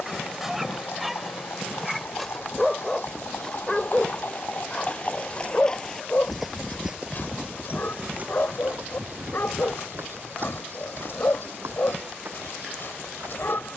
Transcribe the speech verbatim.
(no speech)